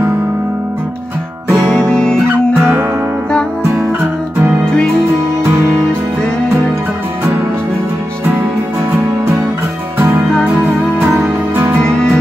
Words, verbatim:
(no speech)